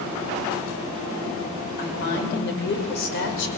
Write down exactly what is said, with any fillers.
I'm finding the beautiful statue.